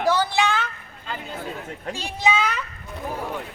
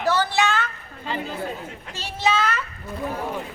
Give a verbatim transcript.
दोन ला तीन ला